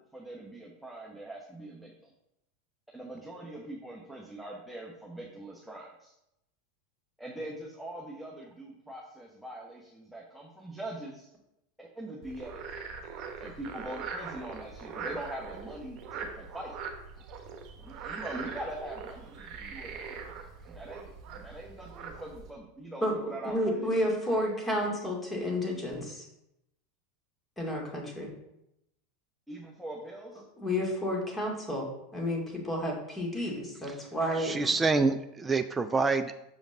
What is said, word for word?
for there to be a crime, there has to be a victim. And the majority of people in prison are there for victimless crimes. And then just all the other due process violations that come from judges and the D A. And people go to prison on that shit because they don't have the money to, to fight. You know, you gotta have money to do it. That ain't, that ain't nothing for, for you know, people that are. We, we afford counsel to indigents in our country. Even for appeals? We afford counsel. I mean, people have P Ds. That's why. She's saying they provide